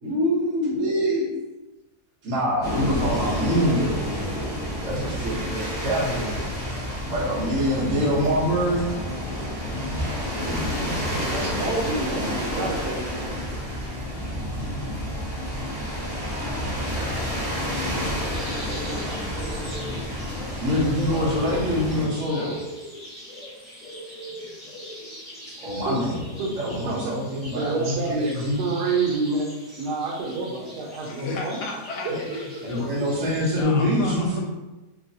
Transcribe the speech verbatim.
Nah, you don't know how mean. That's what you're getting. Like a million deal one version. You know what's like you do it so. Oh, I mean, that was what I'm saying. That was crazy, man. Nah, I couldn't go back. Ain't no saying to the beach.